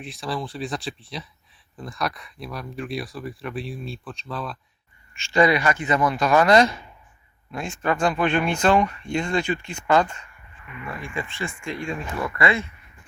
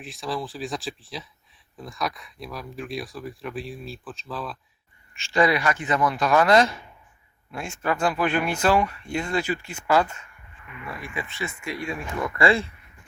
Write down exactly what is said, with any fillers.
gdzieś samemu sobie zaczepić, nie? Ten hak, nie mam drugiej osoby, która by mi potrzymała. Cztery haki zamontowane. No i sprawdzam poziomicą. Jest leciutki spad. No i te wszystkie idą mi tu ok.